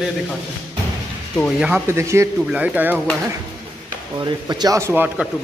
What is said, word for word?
दिखाते हैं। तो यहाँ पे देखिए ट्यूबलाइट आया हुआ है और एक पचास वाट का ट्यूब